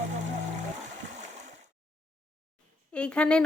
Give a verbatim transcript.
এইখানে